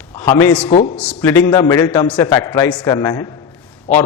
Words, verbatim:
हमें इसको splitting the middle term से फैक्टराइज करना है और